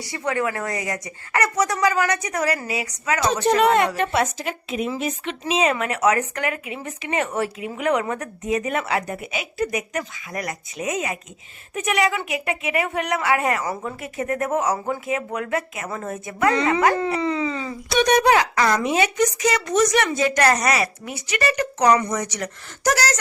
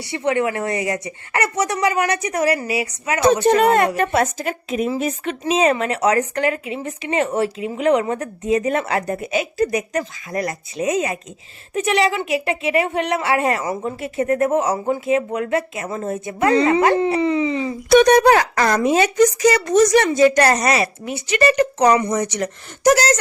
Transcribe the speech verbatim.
বেশি পরিমাণে হয়ে গেছে। আরে প্রথমবার বানাচ্ছি তো ওরে নেক্সট বার অবশ্যই বানাবো। একটা পাঁচ টাকার ক্রিম বিস্কুট নিয়ে মানে অরেঞ্জ কালারের ক্রিম বিস্কুট নিয়ে ওই ক্রিমগুলো ওর মধ্যে দিয়ে দিলাম আর দেখো একটু দেখতে ভালো লাগছিল এই আর কি। তো চলো এখন কেকটা কেটেও ফেললাম আর হ্যাঁ অঙ্কনকে খেতে দেবো, অঙ্কন খেয়ে বলবে কেমন হয়েছে বল না বল। তো তারপর আমি এক পিস খেয়ে বুঝলাম যেটা হ্যাঁ মিষ্টিটা একটু কম হয়েছিল। তো গাইস